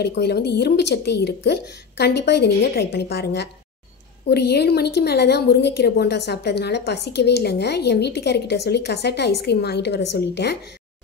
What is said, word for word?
கிடைக்கும். இதில் வந்து இரும்பு சத்தே இருக்குது. கண்டிப்பாக இதை நீங்கள் ட்ரை பண்ணி பாருங்கள். ஒரு ஏழு மணிக்கு மேலே தான் முருங்கைக்கீரை போண்டா சாப்பிட்டதுனால பசிக்கவே இல்லைங்க. என் வீட்டுக்காரர்கிட்ட சொல்லி கசட்டை ஐஸ்கிரீம் வாங்கிட்டு வர சொல்லிட்டேன்.